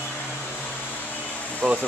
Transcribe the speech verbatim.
Both